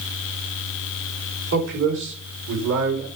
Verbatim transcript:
populous with loud